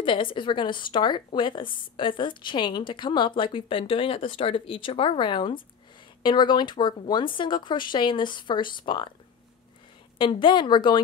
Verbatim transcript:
This is we're going to start with a, with a chain to come up like we've been doing at the start of each of our rounds, and we're going to work one single crochet in this first spot, and then we're going